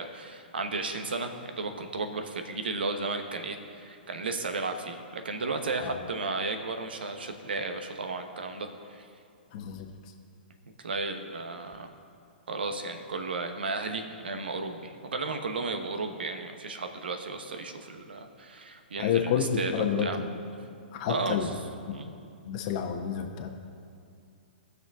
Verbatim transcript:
عندي عشرين سنه يا دوبك كنت بكبر في الجيل اللي هو الزمالك كان ايه كان لسه بيلعب فيه، لكن دلوقتي اي حد ما يكبر مش مش هتلاقي يا باشا طبعا الكلام ده، تلاقي ال- خلاص يعني كله يا اما اهلي يا اما اوروبي، وغالبا كلهم يبقوا اوروبي يعني مفيش حد دلوقتي بس يشوف ال... ينزل ايوه كله الاستاد بيتفرج وبتاع. دلوقتي، حتى اه ال- الناس العواجيز وبتاع.